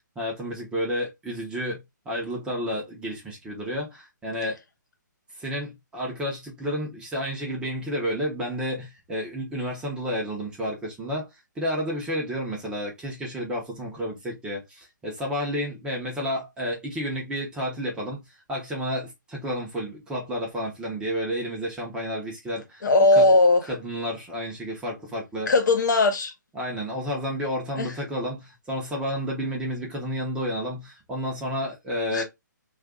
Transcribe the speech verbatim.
Hayatım bir tık böyle üzücü ayrılıklarla gelişmiş gibi duruyor. Yani senin arkadaşlıkların işte aynı şekilde benimki de böyle. Ben de e, ün- üniversiteden dolayı ayrıldım çoğu arkadaşımla. Bir de arada bir şöyle diyorum mesela keşke şöyle bir hafta sonu kurabilsek diye. E, sabahleyin ve mesela e, iki günlük bir tatil yapalım. Akşamına takılalım full klaplarda falan filan diye böyle elimizde şampanyalar, viskiler, ka- Oo, kadınlar aynı şekilde farklı farklı. kadınlar. Aynen o tarzdan bir ortamda takılalım. Sonra sabahında bilmediğimiz bir kadının yanında uyanalım. Ondan sonra